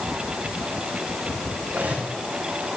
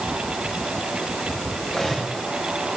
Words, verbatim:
(no speech)